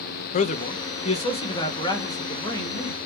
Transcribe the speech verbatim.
Furthermore, the associative apparatus of the brain